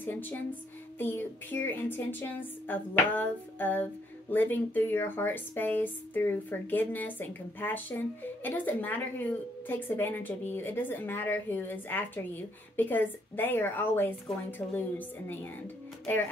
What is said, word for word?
intentions, the pure intentions of love, of living through your heart space, through forgiveness and compassion. It doesn't matter who takes advantage of you. It doesn't matter who is after you, because they are always going to lose in the end. They are